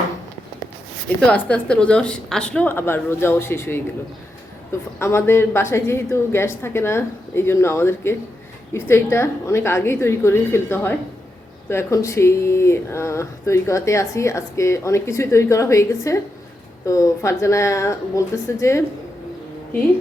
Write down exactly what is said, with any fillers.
এই তো আস্তে আস্তে রোজাও আসলো, আবার রোজাও শেষ হয়ে গেল। তো আমাদের বাসায় যেহেতু গ্যাস থাকে না, এই জন্য আমাদেরকে ইফতারিটা অনেক আগেই তৈরি করে ফেলতে হয়। তো এখন সেই তৈরি করাতে আছি। আজকে অনেক কিছুই তৈরি করা হয়ে গেছে। তো ফারজানা বলতেছে যে কি